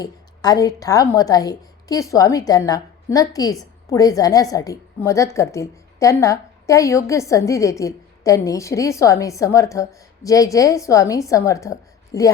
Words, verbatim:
आणि ठाम मत आहे की स्वामी त्यांना नक्कीच पुढे जाण्यासाठी मदत करतील, त्यांना त्या योग्य संधी देतील. त्यांनी श्री स्वामी समर्थ, जय जय स्वामी समर्थ लिहा.